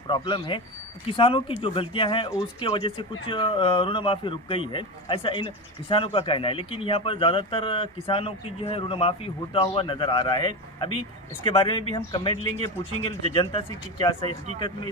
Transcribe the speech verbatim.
Problem है। किसानों की जो गलतियां हैं उसके वजह से कुछ ऋण माफ़ी रुक गई है, ऐसा इन किसानों का कहना है। लेकिन यहाँ पर ज़्यादातर किसानों की जो है ऋण माफ़ी होता हुआ नज़र आ रहा है। अभी इसके बारे में भी हम कमेंट लेंगे, पूछेंगे जनता से कि क्या सही हकीकत में